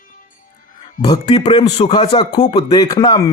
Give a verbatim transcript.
भक्तिप्रेम सुखाचा खूप देखना